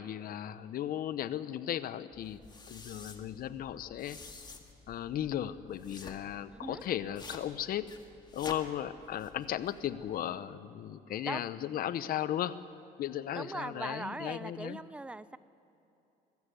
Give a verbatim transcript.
Vì là nếu nhà nước nhúng tay vào ấy, thì thường thường là người dân họ sẽ uh, nghi ngờ, bởi vì là có thể là các ông sếp ông, ông à, ăn chặn mất tiền của cái nhà Đúng. dưỡng lão thì sao, đúng không? Viện dưỡng lão thì Đúng sao rồi, và đấy, rõ đấy, ràng là, đấy, kiểu, đấy. giống như là sao